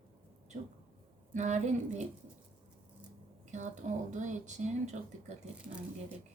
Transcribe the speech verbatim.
Çok narin bir kağıt olduğu için çok dikkat etmem gerekiyor.